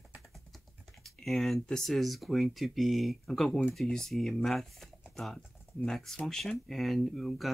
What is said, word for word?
And this is going to be, I'm going to use the math.next function, and we're going